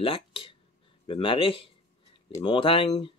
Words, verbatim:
lacs, le marais, les montagnes,